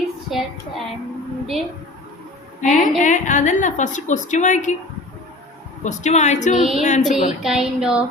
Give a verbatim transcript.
Shirts and and അതല്ല first question വായിക്ക് question വായിച്ചു three kind of